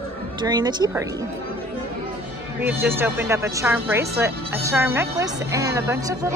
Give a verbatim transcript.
during the tea party. We've just opened up a charm bracelet, a charm necklace, and a bunch of little